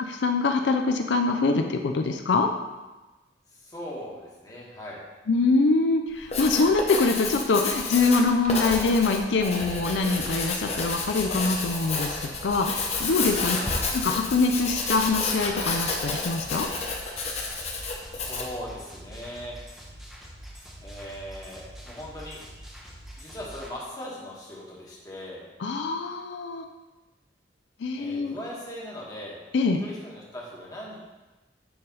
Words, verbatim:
あさんが働く時間が増えるっていうことですか？うーん。ま、そうなってくるとちょっと重要な問題で、ま、意見も何人かいらっしゃったら分かれるかなと思うんですが、どうですかね？なんか白熱した話し合いとかになったりしました？ああ。へえ。ええ。